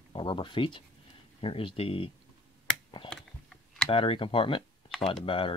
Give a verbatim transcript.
or rubber feet. Here is the battery compartment. Slide the battery